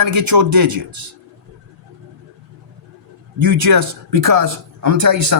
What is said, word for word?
to get your digits. You just, because I'm gonna tell you something.